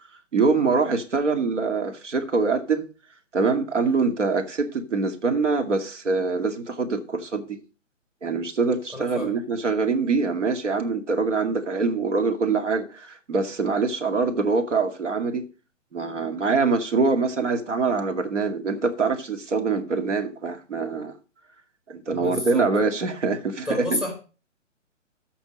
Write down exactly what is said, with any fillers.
يوم ما راح اشتغل آه، في شركة ويقدم، تمام، قال له انت اكسبتد بالنسبة لنا، بس آه، لازم تاخد الكورسات دي، يعني مش تقدر تشتغل ان رفض. احنا شغالين بيها. ماشي يا عم، انت راجل عندك علم وراجل كل حاجة، بس معلش على ارض الواقع وفي العملي، مع معايا مشروع مثلا عايز يتعمل على برنامج، انت بتعرفش تستخدم البرنامج، فاحنا انت نورتنا يا بالظبط. باشا. طب بص،